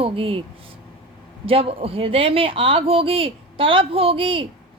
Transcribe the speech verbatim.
होगी, जब हृदय में आग होगी, तड़प होगी,